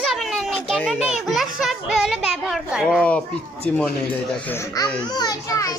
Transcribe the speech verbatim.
যাবে না কেন না এগুলা সব হলো ব্যবহার করা ও পিচ্চি মনে রে দেখেন এই